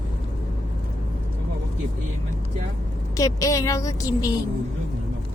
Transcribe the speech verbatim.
เขาบอกว่าเก็บเองนะจ๊ะเก็บเองเราก็กินเอง